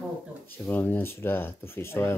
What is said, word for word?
Sebelumnya sudah tuh visual